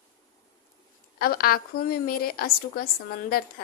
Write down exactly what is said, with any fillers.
अब आंखों में मेरे अश्रु का समंदर था।